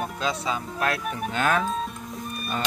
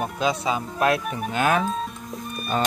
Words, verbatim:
Semoga sampai dengan uh,